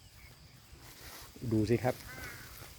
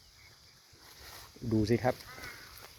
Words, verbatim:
ดูสิครับ